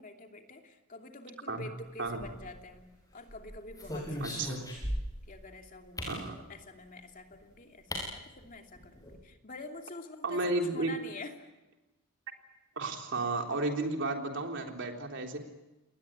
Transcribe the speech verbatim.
बैठे बैठे कभी तो बिल्कुल बेतुके से बन जाते हैं और कभी कभी बहुत सोचते हैं कि अगर ऐसा हुआ ऐसा मैं मैं ऐसा करूंगी, ऐसा हुआ तो फिर मैं ऐसा करूंगी, भले मुझसे उस वक्त अब मैं ऐसा कुछ एक, होना नहीं एक है। हाँ, और एक दिन की बात बताऊं, मैं बैठा था ऐसे,